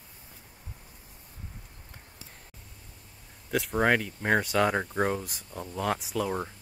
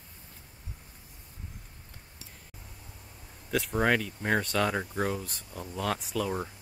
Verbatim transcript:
This variety, Maris Otter, grows a lot slower